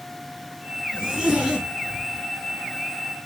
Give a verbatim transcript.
(no speech)